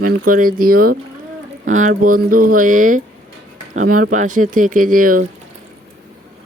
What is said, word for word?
Comment করে দিও আর বন্ধু হয়ে আমার পাশে থেকে যেও।